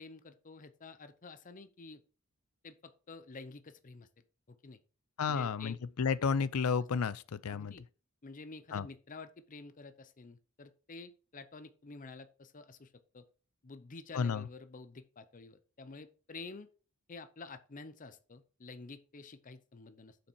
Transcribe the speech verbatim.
प्रेम करतो ह्याचा अर्थ असा नाही, की ते फक्त लैंगिकच प्रेम असेल, हो की नाही? म्हणजे हां, एक म्हणजे प्लॅटॉनिक लव्ह पण असतो अगदी. त्यामध्ये. म्हणजे मी एखाद्या हां. मित्रावरती प्रेम करत असेन, तर ते प्लॅटॉनिक तुम्ही म्हणालात तसं असू शकतं. बुद्धीच्या हो ना. लेव्हलवर, बौद्धिक पातळीवर. त्यामुळे प्रेम हे आपलं आत्म्यांचं असतं. लैंगिकतेशी काहीच संबंध नसतो.